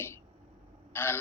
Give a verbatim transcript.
and